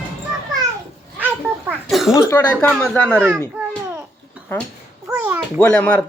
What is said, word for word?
ऊस तोडाय कामात जाणार आहे मी. हा गोळ्या मारत